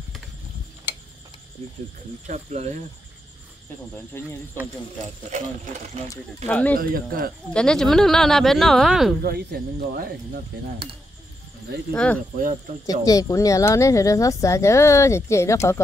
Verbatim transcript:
cho nên chúng mình nó là bên nó chị chị cũng nhờ lo nên thì nó sát xả chứ chị chị đó khỏi